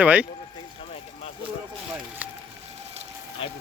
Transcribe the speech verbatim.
ভাই